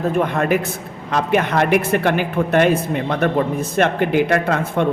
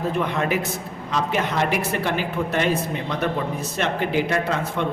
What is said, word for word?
जो hard disk आपके hard disk से कनेक्ट होता है इसमें मदरबोर्ड में, जिससे आपके डेटा ट्रांसफ़र